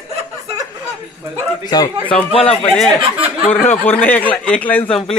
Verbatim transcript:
संपला पण पूर्ण पूर्ण एक एक लाईन संपली.